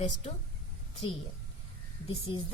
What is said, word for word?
raised to three n. This is the